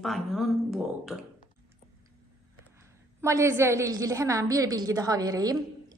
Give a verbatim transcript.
banyonun bu oldu. Malezya ile ilgili hemen bir bilgi daha vereyim.